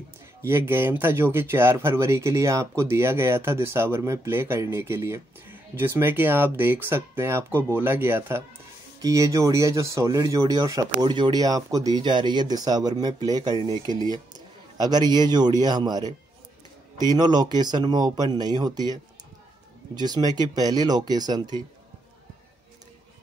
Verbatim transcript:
ये गेम था जो कि चार फरवरी के लिए आपको दिया गया था दिसंबर में प्ले करने के लिए, जिसमें कि आप देख सकते हैं आपको बोला गया था कि ये जोड़ी है जो सॉलिड जोड़ी और सपोर्ट जोड़ी आपको दी जा रही है दिसंबर में प्ले करने के लिए। अगर ये जोड़ी है हमारे तीनों लोकेशन में ओपन नहीं होती है, जिसमें कि पहली लोकेशन थी